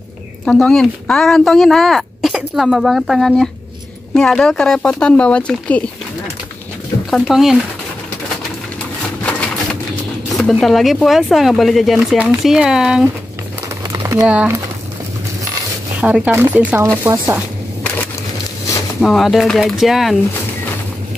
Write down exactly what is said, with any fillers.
Kantongin, ah kantongin ah. Lama banget tangannya. Nih Adel kerepotan bawa Ciki. Kantongin. Sebentar lagi puasa, nggak boleh jajan siang-siang. Ya, hari Kamis insya Allah puasa. Mau Adel jajan.